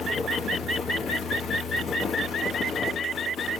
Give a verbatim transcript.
(no speech)